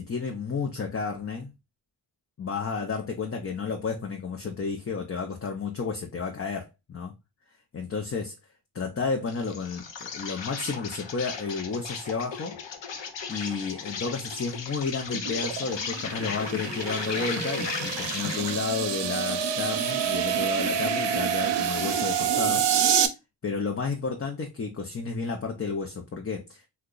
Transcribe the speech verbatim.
tiene mucha carne, vas a darte cuenta que no lo puedes poner como yo te dije, o te va a costar mucho, pues se te va a caer, ¿no? Entonces, tratá de ponerlo con lo máximo que se pueda el hueso hacia abajo, y en todo caso, si es muy grande el pedazo, después también lo vas a tener que ir dando vuelta y cocinando de un lado de la carne y del otro lado de la carne, y te va a quedar como el hueso de costado. Pero lo más importante es que cocines bien la parte del hueso. ¿Por qué?